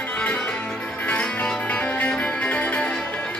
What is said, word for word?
(no speech)